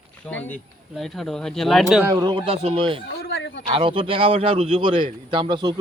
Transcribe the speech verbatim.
light হাঁটো light দাও রোগটা চলো আর অত টাকা পয়সা রুজু করে এটা আমরা